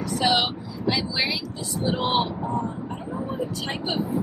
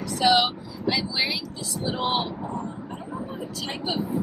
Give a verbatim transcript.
So I'm wearing this little, uh, I don't know what type of